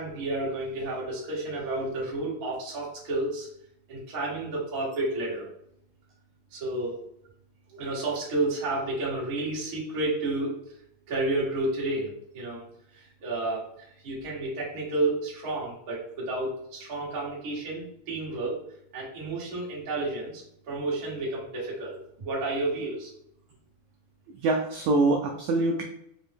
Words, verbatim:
We are going to have a discussion about the role of soft skills in climbing the corporate ladder. So, you know, soft skills have become a really secret to career growth today. You know, uh, you can be technical strong, but without strong communication, teamwork, and emotional intelligence, promotion become difficult. What are your views? Yeah, so absolutely.